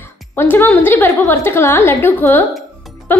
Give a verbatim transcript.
கொஞ்சமாக முந்திரி பருப்பு வறுத்துக்கலாம் லட்டுக்கு. இப்போ